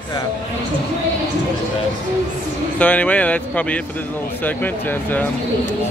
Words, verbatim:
Yeah. So anyway, that's probably it for this little segment, and um,